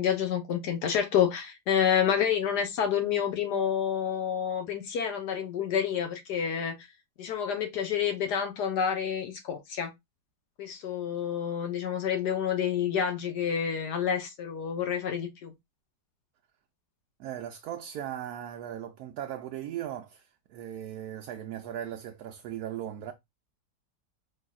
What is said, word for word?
viaggio son contenta. Certo, ehm, magari non è stato il mio primo pensiero andare in Bulgaria, perché diciamo che a me piacerebbe tanto andare in Scozia. Questo, diciamo, sarebbe uno dei viaggi che all'estero vorrei fare di più. Eh, la Scozia, guarda, l'ho puntata pure io, eh, sai che mia sorella si è trasferita a Londra